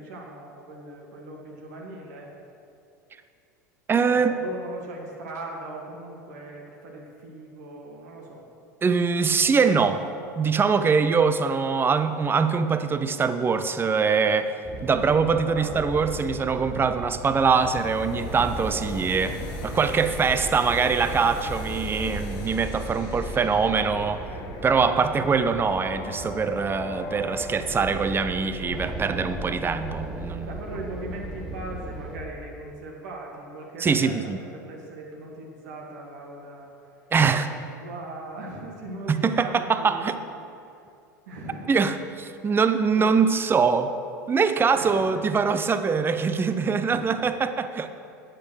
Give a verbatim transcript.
Diciamo, quel quello più giovanile? Eh, O non lo so, in strada o comunque a fare il figo, non lo so. Eh, sì e no. Diciamo che io sono an- anche un patito di Star Wars e da bravo patito di Star Wars mi sono comprato una spada laser e ogni tanto sì, eh, a qualche festa magari la caccio, mi, mi metto a fare un po' il fenomeno, però a parte quello no, è giusto per, eh, per scherzare con gli amici, per perdere un po' di tempo. Ma Non- proprio i movimenti base magari li hai conservati, in qualche Sì, sì, sì, maniera sì. potrebbe essere ipnotizzata la, la tua sinuosità motrice. Io non, non so. Nel caso ti farò sapere che ti...